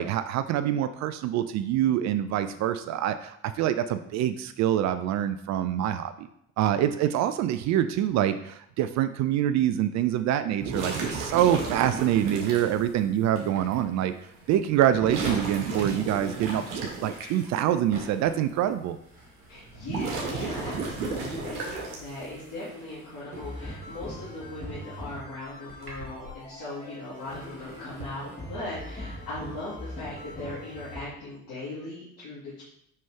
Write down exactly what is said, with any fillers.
how, how can I be more personable to you and vice versa? I, I feel like that's a big skill that I've learned from my hobby. Uh, it's it's awesome to hear too, like different communities and things of that nature. Like it's so fascinating to hear everything you have going on, and like big congratulations again for you guys getting up to like two thousand. You said that's incredible. Yeah, yeah, that is definitely incredible. Most of the women are around the world, and so you know a lot of them don't come out. But I love the fact that they're interacting daily through the